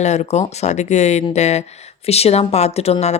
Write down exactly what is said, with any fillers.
இருக்கும். ஸோ அதுக்கு இந்த ஃபிஷ்ஷு தான் பார்த்துட்டு இருந்தோம். அதை